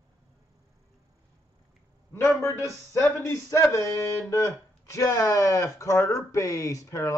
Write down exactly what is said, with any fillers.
Number to seventy-seven, Jeff Carter, base parallel.